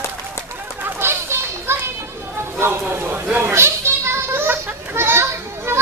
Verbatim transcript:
No, no, no.